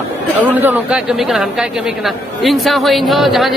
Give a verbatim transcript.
Alun itu longkai kami kena, hankai kami kena. Insan ho inho jangan